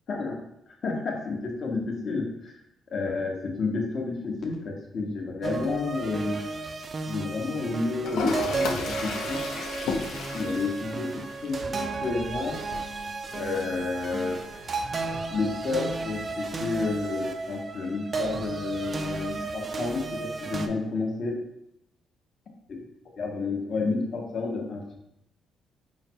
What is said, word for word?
C'est une question difficile. Euh, c'est une question difficile parce que j'ai vraiment, euh, j'ai vraiment aimé euh, la question. Euh, le seul, c'était, euh, je pense, l'histoire de Sound, peut-être que je viens de prononcer. Regarde, ouais, mille trois cents de un film.